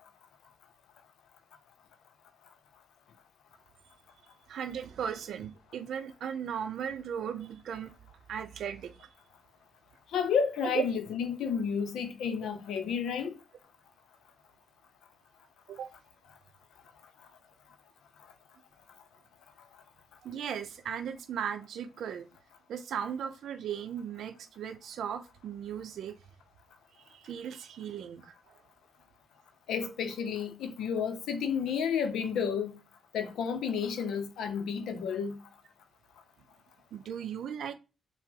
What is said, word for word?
one hundred percent. Even a normal road become athletic. Have you tried listening to music in a heavy rain? Yes, and it's magical. The sound of a rain mixed with soft music feels healing. Especially if you are sitting near a window, that combination is unbeatable. Do you like